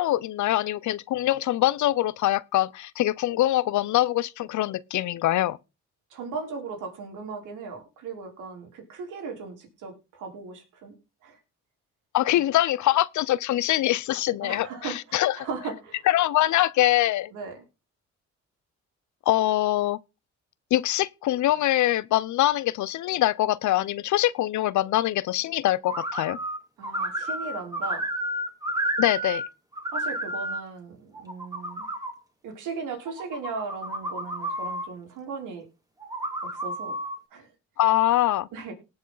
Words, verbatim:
따로 있나요? 아니면 그냥 공룡 전반적으로 다 약간 되게 궁금하고 만나보고 싶은 그런 느낌인가요? 전반적으로 다 궁금하긴 해요. 그리고 약간 그 크기를 좀 직접 봐 보고 싶은? 아 굉장히 과학자적 정신이 있으시네요. 그럼 만약에 네. 어 육식 공룡을 만나는 게 더 신이 날 것 같아요? 아니면 초식 공룡을 만나는 게 더 신이 날 것 같아요? 아 신이 난다. 네네. 사실 그거는 음 육식이냐 초식이냐라는 거는 저랑 좀 상관이 없어서 아. 네.